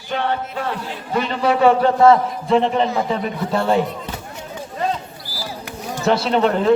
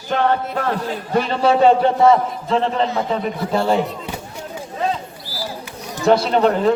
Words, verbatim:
দুই নম্বরको अग्रता जनकल्याण माध्यमिक विद्यालय जर्सी नम्बर